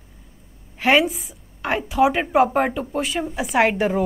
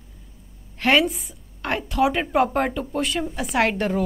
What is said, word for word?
Hence, I thought it proper to push him aside the road.